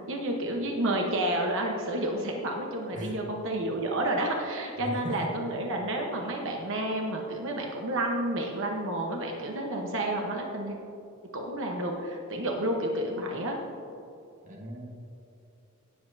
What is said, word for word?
Giống như, kiểu, với mời chào rồi đó, sử dụng sản phẩm, nói chung là đi vô công ty dụ dỗ đồ đó. Cho nên là tôi nghĩ là nếu mà mấy bạn nam mà, kiểu, mấy bạn cũng lanh miệng lanh mồm, mấy bạn, kiểu, thích làm sale hoặc marketing đi, thì cũng làm được, tuyển dụng luôn, kiểu kiểu vậy á. Ừm.